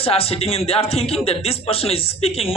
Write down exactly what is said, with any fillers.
They are sitting and they are thinking that this person is speaking